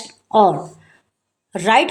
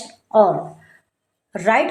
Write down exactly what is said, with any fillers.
or right